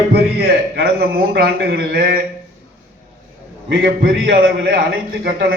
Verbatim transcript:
பெரிய கடந்த மூன்று ஆண்டுகளிலே மிகப்பெரிய அளவிலே அனைத்து கட்டண